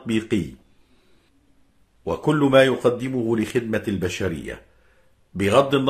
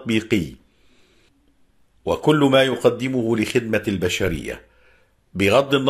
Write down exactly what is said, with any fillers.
تطبيقي، وكل ما يقدمه لخدمة البشرية بغض النظر